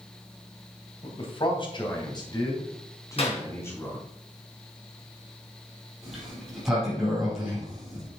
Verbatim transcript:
what the frost giants did to Manny's Run. Pocket door opening.